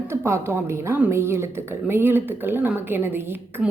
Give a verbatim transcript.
அடுத்து பார்த்தோம் அப்படின்னா மெய்யெழுத்துக்கள். மெய்யெழுத்துக்களில் நமக்கு என்னது இக்